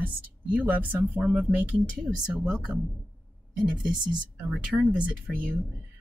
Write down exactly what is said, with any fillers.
you love some form of making too, so welcome. And if this is a return visit for you,